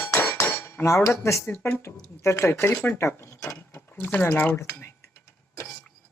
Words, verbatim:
आणि आवडत नसतील पण तर तरी पण टाकू नका, खूप जणांना आवडत नाहीत.